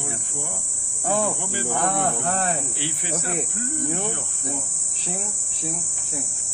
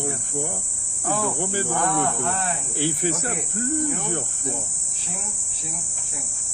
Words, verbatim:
première fois, il oh, le remet dans ah, le dos. Et il fait okay. ça plusieurs fois. Shing, shing, shing.